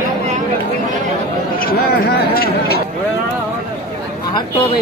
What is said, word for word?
हट तो